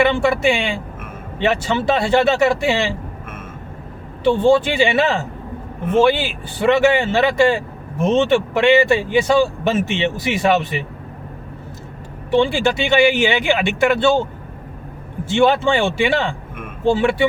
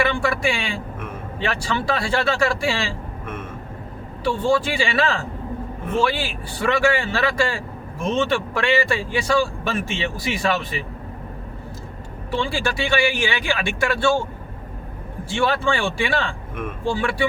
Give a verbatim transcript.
कर्म करते हैं या क्षमता से ज़्यादा करते हैं तो वो चीज़ है ना, वही स्वर्ग है, नरक है, भूत प्रेत ये सब बनती है उसी हिसाब से। तो उनकी गति का यही है कि अधिकतर जो जीवात्माएं होती है ना वो मृत्यु